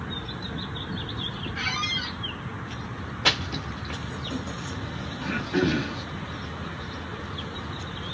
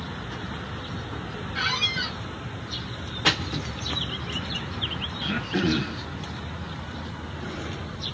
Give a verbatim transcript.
(no speech)